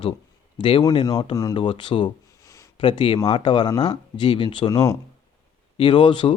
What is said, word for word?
దేవుని నోట నుండి వచ్చు ప్రతి మాట వలన జీవించును. ఈరోజు